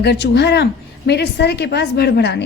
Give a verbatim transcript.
अगर चूहा राम मेरे सर के पास भड़बड़ाने